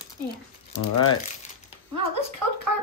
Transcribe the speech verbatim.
Yeah. All right. Wow, this code card